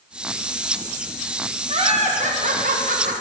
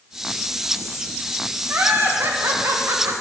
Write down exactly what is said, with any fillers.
(no speech)